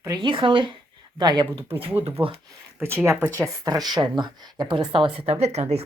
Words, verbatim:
Приїхали. Да, я буду пити воду, бо печія пече страшенно. Я пересталася таблетки, треба їх